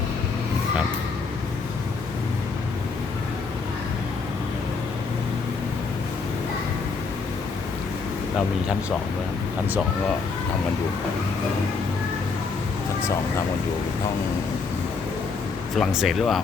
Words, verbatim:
ครับเรามีชั้นสองด้วยชั้นสองก็ทำกันอยู่ชั้นสองทำกันอยู่ห้องฝรั่งเศสหรือเปล่า